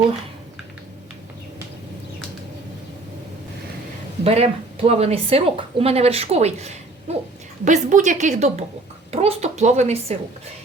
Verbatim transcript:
Беремо плавлений сирок, у мене вершковий, ну, без будь-яких добавок, просто плавлений сирок.